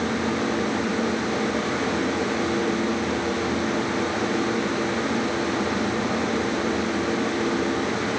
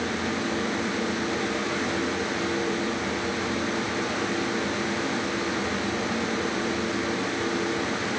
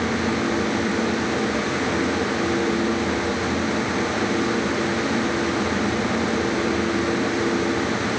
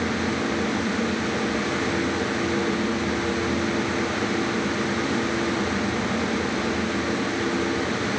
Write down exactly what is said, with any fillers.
(no speech)